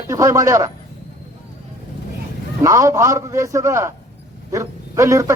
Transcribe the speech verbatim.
Rectify ಮಾಡ್ಯಾರ. ನಾವು ಭಾರತ ದೇಶದ ಇರ್ತಕ್ಕಂಥ